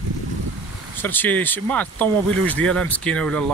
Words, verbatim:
شرتي شي ما الطوموبيل واش ديالها مسكينه ولا الله